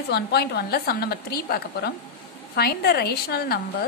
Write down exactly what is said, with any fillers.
one point one la sum number three பார்க்க போறோம். Find the rational numbers